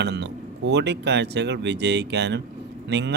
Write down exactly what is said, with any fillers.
കാണുന്നു. കൂടിക്കാഴ്ചകൾ വിജയിക്കാനും നിങ്ങൾ